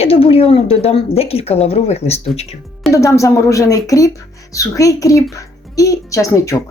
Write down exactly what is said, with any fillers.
І до бульйону додам декілька лаврових листочків. Додам заморожений кріп, сухий кріп і часничок.